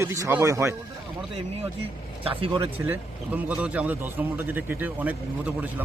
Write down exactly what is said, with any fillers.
যদি স্বাভাবিক হয়। আমরা তো এমনি হচ্ছে চাষি ঘরের ছেলে, প্রথম কথা হচ্ছে আমাদের দশ নম্বরটা যেটা কেটে অনেক বিপদে পড়েছিলাম।